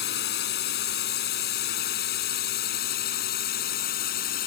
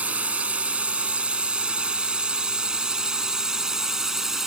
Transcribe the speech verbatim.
(no speech)